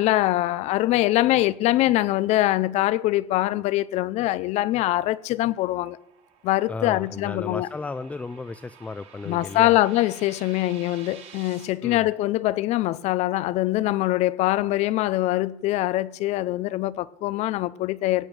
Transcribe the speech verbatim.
நல்லா அருமை எல்லாமே எல்லாமே நாங்க வந்து அந்த காரைக்குடி பாரம்பரியத்தில வந்து எல்லாமே அரைச்சு தான் போடுவாங்க. ஆ வறுத்து அரைச்சு அந்த தான் அந்த போடுவாங்க. மசாலா வந்து ரொம்ப விசேஷமா இரு பண்ணுவீங்க இல்லையா? மசாலா தான் விசேஷமே அங்கே வந்து. அ ம். செட்டிநாடுக்கு வந்து பார்த்தீங்கன்னா, மசாலா தான். அது வந்து நம்மளுடைய பாரம்பரியமா அத வறுத்து, அரைச்சு, அது வந்து ரொம்ப பக்குவமா நம்ம பொடி தயார்